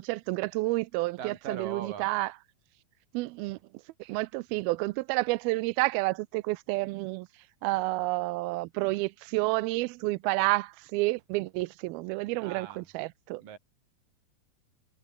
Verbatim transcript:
concerto gratuito in Piazza Tanta roba. dell'Unità. Mm, mm, sì, molto figo, con tutta la Piazza dell'Unità che aveva tutte queste mm, eh, proiezioni sui palazzi, bellissimo, devo dire un gran Ah, concerto. beh.